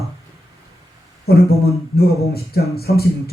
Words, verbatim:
오늘 보면 누가복음 십 장 삼십육 절